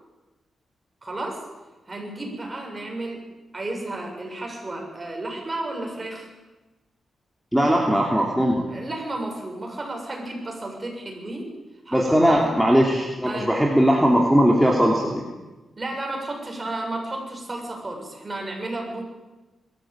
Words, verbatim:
خلاص هنجيب بقى نعمل، عايزها الحشوه لحمه ولا فراخ؟ لا لحمه، لحمه مفرومه. لحمه مفرومه، خلاص هنجيب بصلتين حلوين. بس انا معلش انا مش بحب اللحمه المفرومه اللي فيها صلصه دي. لا لا ما تحطش ما تحطش صلصه خالص، احنا هنعملها